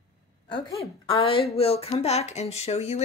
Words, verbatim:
Okay, I will come back and show you